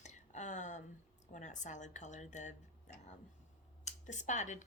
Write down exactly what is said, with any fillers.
Um, well, not solid color, the um, the spotted